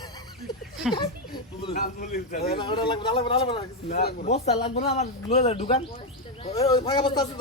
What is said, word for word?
বস্তা লাগবে না আমার দোকান ফাঁকা বস্তা আছে।